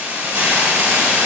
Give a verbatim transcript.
(no speech)